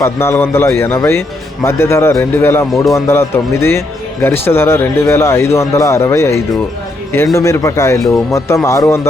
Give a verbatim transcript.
పద్నాలుగు వందల ఎనభై, మధ్య ధర రెండు వేల మూడు వందల తొమ్మిది, గరిష్ట ధర రెండు వేల ఐదు వందల అరవై ఐదు. ఎండుమిరపకాయలు మొత్తం ఆరు వందల